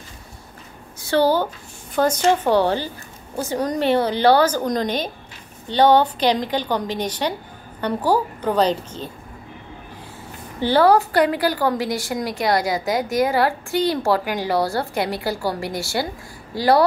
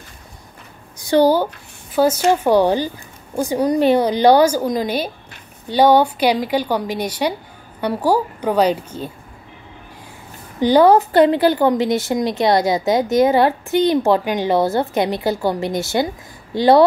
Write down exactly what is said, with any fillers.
So first of all उस उनमें laws उन्होंने लॉ ऑफ केमिकल कॉम्बिनेशन हमको प्रोवाइड किए। लॉ ऑफ केमिकल कॉम्बिनेशन में क्या आ जाता है, there are three important laws of chemical combination. Law